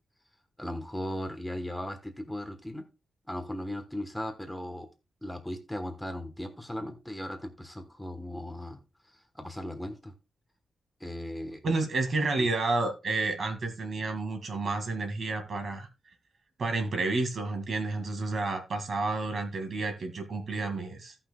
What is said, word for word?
A lo mejor ya llevaba este tipo de rutina, a lo mejor no bien optimizada, pero la pudiste aguantar un tiempo solamente y ahora te empezó como a, a pasar la cuenta. Eh, Bueno, es, es que en realidad eh, antes tenía mucho más energía para, para imprevistos, ¿entiendes? Entonces, o sea, pasaba durante el día que yo cumplía mis,